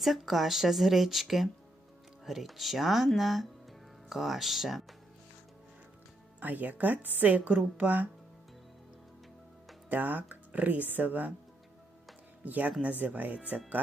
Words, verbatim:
Це каша з гречки. Гречана каша. А яка це крупа? Так, рисова. Як називається каша?